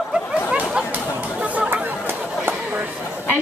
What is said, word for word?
And